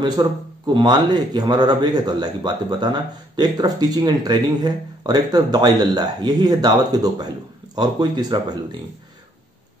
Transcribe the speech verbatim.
परमेश्वर को मान ले कि हमारा रब एक है तो अल्लाह की बातें बताना। तो एक तरफ टीचिंग एंड ट्रेनिंग है और एक तरफ दाई अल्लाह है। यही है दावत के दो पहलू और कोई तीसरा पहलू नहीं।